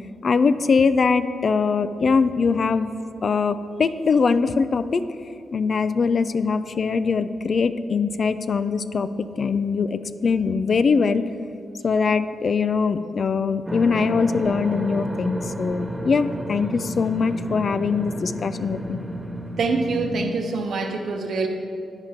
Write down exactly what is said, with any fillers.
I would say that, uh, yeah, you have uh, picked a wonderful topic, and as well as you have shared your great insights on this topic, and you explained very well, so that uh, you know, uh, even I also learned new things. So, yeah, thank you so much for having this discussion with me. Thank you. Thank you so much. It was really